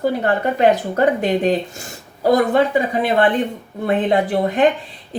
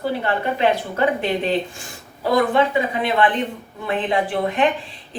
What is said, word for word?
को निकालकर पैर छूकर दे दे। और व्रत रखने वाली महिला जो है